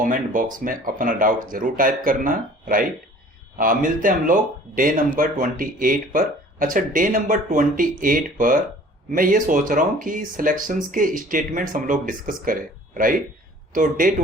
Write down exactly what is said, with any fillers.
Comment box में अपना doubt जरूर टाइप करना, राइट। आ, मिलते हैं हम लोग डे नंबर अट्ठाईस पर। अच्छा, डे नंबर अट्ठाईस पर मैं ये सोच रहा हूँ कि सिलेक्शंस के स्टेटमेंट्स हम लोग डिस्कस करें, राइट। तो डे